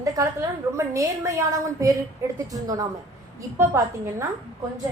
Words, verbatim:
இந்த காலத்துல ரொம்ப நேர்மையானவன் பேர் எடுத்துட்டு இருந்தோம் நாம. இப்ப பாத்தீங்கன்னா கொஞ்சம்